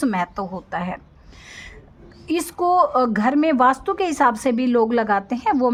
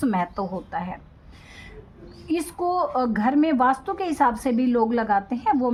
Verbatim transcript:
महत्व होता है। इसको घर में वास्तु के हिसाब से भी लोग लगाते हैं, वो